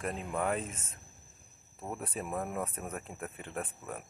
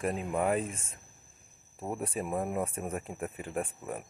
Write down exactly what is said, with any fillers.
animais. Toda semana nós temos a quinta-feira das plantas.